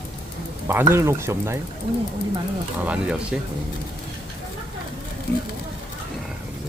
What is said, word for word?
마늘은 혹시 없나요? 오늘 우리 마늘 없어요. 아, 마늘이 없이? 음.